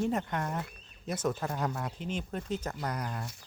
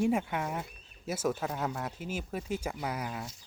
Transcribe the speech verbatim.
นี่นะคะยโสธรามาที่นี่เพื่อที่จะมา